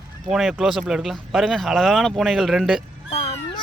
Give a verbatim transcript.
பூனையை க்ளோஸ்அப்பில் எடுக்கலாம் பாருங்கள், அழகான பூனைகள் ரெண்டு.